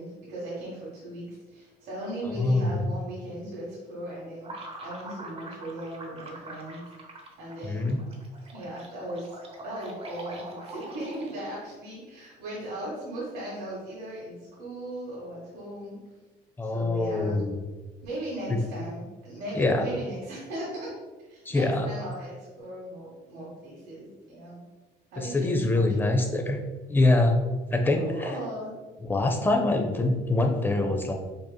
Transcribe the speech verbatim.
because I came for two weeks. So I only really had Oh, one weekend to explore, and then I went to Montreal with my friends. And okay. then yeah, that was that was all I could say that actually went out. Most times I was either in school or at home. So yeah, Oh, maybe next be- time. Maybe yeah, maybe next next yeah. time I'll explore more more places, you know. The Have you city been is to really nice Montreal? there. Yeah, I think Oh, last time I been, went there was like